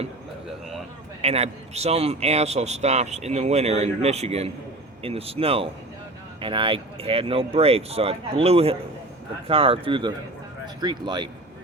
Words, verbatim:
and I some asshole stops in the winter in Michigan in the snow, and I had no brakes, so I blew the car through the street light.